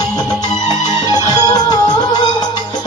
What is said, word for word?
(no speech)